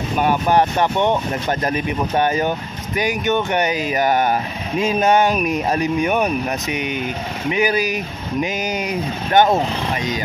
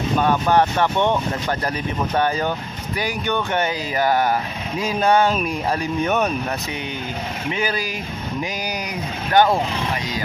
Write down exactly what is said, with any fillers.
mga bata po, nagpa-Jollibee po tayo. Thank you kay uh, Ninang ni Alimyon na si Mary May Daog. Ayan.